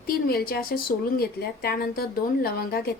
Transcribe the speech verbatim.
तीन वेलच्या अशा सोलून घेतल्या. त्यानंतर दोन लवंगा घेतल्या.